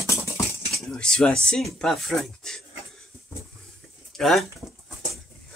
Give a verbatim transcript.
Se vai assim, para frente. Hã?